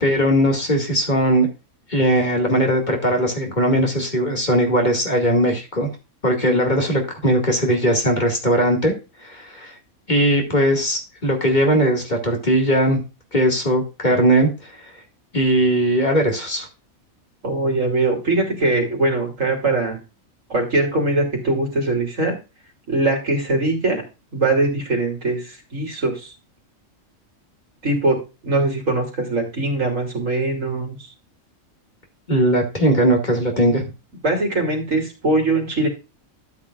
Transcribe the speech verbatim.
pero no sé si son, eh, la manera de prepararlas aquí en Colombia, no sé si son iguales allá en México, porque la verdad solo he comido quesadillas en restaurante y pues lo que llevan es la tortilla, queso, carne y aderezos. Oh, ya veo. Fíjate que, bueno, acá para cualquier comida que tú gustes realizar, la quesadilla va de diferentes guisos. Tipo, no sé si conozcas la tinga más o menos. La tinga, ¿no? ¿Qué es la tinga? Básicamente es pollo en chile